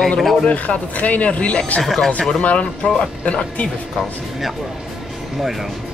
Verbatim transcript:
Met andere woorden gaat het geen relaxe vakantie worden, maar een, pro een actieve vakantie. Ja, mooi zo.